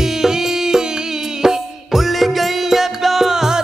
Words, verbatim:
भुल गई है प्यार